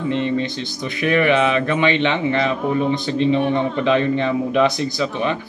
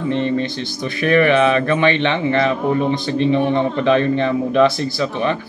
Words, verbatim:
ni Missus to share uh, gamay lang nga uh, pulong sa Ginoo nga mapadayon nga mudasig sa to ah.